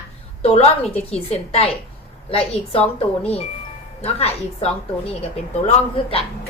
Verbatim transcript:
ตัวร่องนี่จะขีดเส้นใต้และอีกสองตัวนี่เนาะค่ะอีกสองตัวนี่ก็เป็นตัวร่องคือกัน